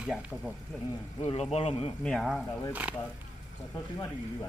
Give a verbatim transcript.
Ya, apa-apa. Hmm, lama-lama. Ya. Tapi pas pas tinggal di luar.